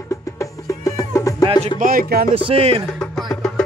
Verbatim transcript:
Magic Mike on the scene.